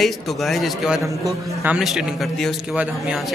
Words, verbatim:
तो गाइस इसके बाद हमको सामने स्टेटिंग करती है, उसके बाद हम यहाँ से